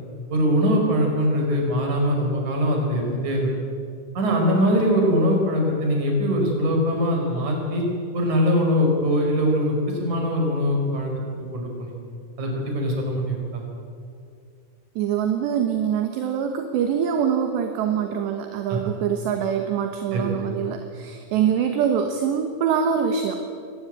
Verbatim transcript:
ஒரு உணவு பழக்கம்ன்றது மாறாம ரொம்ப காலம் அதுல இருந்துட்டே இருக்கும். ஆனா, அந்த மாதிரி ஒரு உணவு பழக்கத்த நீங்க எப்படி ஒரு சுலபமா அத மாத்தி, ஒரு நல்ல உணவுக்கோ, இல்ல உங்களுக்கு பிடிச்சமான ஒரு உணவு பழக்கத்துக்கு கொண்டு போனீங்க? அத பத்தி கொஞ்சம் சொல்ல முடியுங்களா? இது வந்து நீங்க நெனைக்கிற அளவுக்கு பெரிய உணவு பழக்கம் மாற்றம் இல்ல. அதாவது ஆஹா. பெருசா டயட் மாற்றங்களோ சரி. அந்த மாரி இல்ல. எங்க வீட்ல ஒரு சிம்பிளான ஒரு விஷயம்.